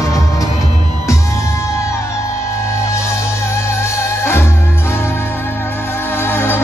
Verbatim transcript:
(no speech)